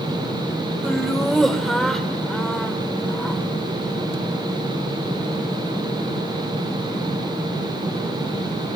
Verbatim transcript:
Aduh, ah, ah, ah.